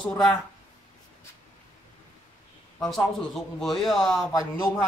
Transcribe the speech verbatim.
Sora. Đằng sau sử dụng với vành nhôm hai